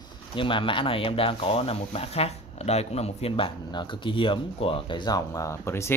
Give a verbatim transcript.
Nhưng mà mã này em đang có là một mã khác. Đây cũng là một phiên bản cực kỳ hiếm của cái dòng Preset.